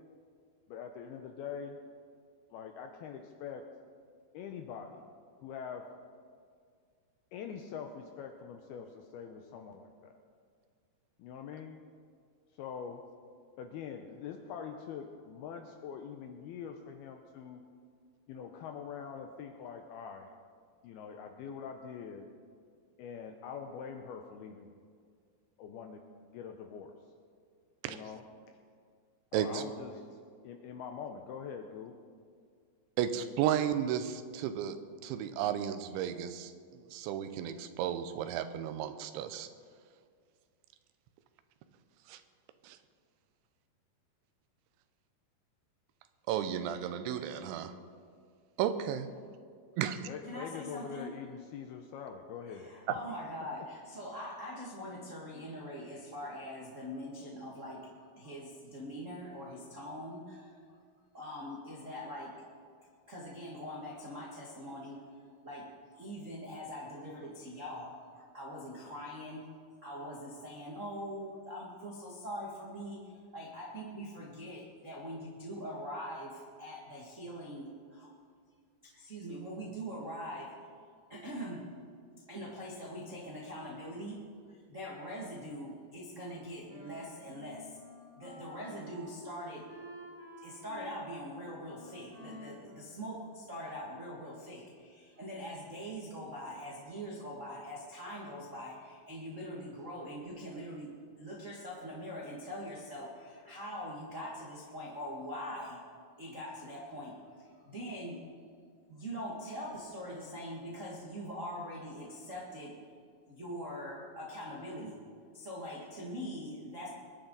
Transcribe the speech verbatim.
But at the end of the day, like, I can't expect anybody who have any self-respect for themselves to stay with someone like that. You know what I mean? So again, this probably took months or even years for him to, you know, come around and think like, all right, you know, I did what I did, and I don't blame her for leaving or wanting to get a divorce. You know? Ex- I was just in, in my moment. Go ahead, dude. Explain this to the to the audience, Vegas, so we can expose what happened amongst us. Oh, you're not gonna do that, huh? Okay. Vegas over there eating Caesar salad. Go ahead. Oh my God. So I, I just wanted to reiterate as far as the mention of like his demeanor or his tone. Um, is that like, because again, going back to my testimony, like even as I delivered it to y'all, I wasn't crying. I wasn't saying, oh, I feel so sorry for me. Like, I think we forget that when you do arrive at the healing, excuse me, when we do arrive in the place that we've taken accountability, that residue is going to get less and less. The, the residue started, it started out being real, real thick. The, the, the smoke started out real, real thick. And then as days go by, as years go by, as time goes by, and you literally grow and you can literally look yourself in the mirror and tell yourself how you got to this point or why it got to that point, then you don't tell the story the same because you've already accepted your accountability. So like, to me, that's